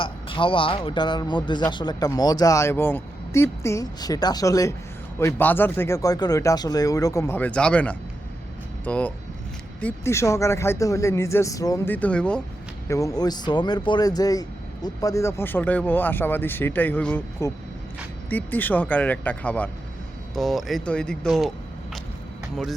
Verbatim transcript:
খাওয়া, ওটার মধ্যে যে আসলে একটা মজা এবং তৃপ্তি, সেটা আসলে ওই বাজার থেকে ক্রয় করে ওইটা আসলে ওই রকমভাবে যাবে না। তো তৃপ্তি সহকারে খাইতে হলে নিজের শ্রম দিতে হইব, এবং ওই শ্রমের পরে যেই উৎপাদিত ফসলটা হইব আশাবাদী সেইটাই হইব খুব তৃপ্তি সহকারের একটা খাবার। তো এই তো এই দিক তো মরিচ